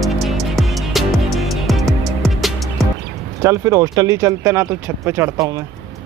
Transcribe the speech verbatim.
चल फिर हॉस्टल ही चलते ना, तो छत पे चढ़ता हूँ मैं।